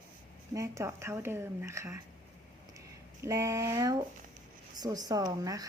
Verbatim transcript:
แม่เจาะเท่าเดิมนะคะแล้วสูตรสองนะคะ